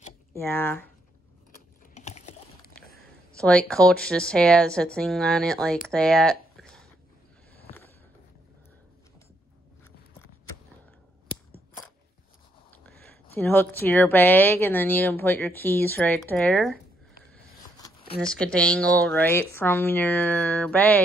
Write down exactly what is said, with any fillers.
Yeah. So, like, Coach just has a thing on it like that. You can hook to your bag, and then you can put your keys right there. And this could dangle right from your bag.